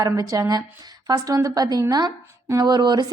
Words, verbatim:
ஆரம்பித்தாங்க. ஃபஸ்ட் வந்து பார்த்திங்கன்னா ஒரு ஒரு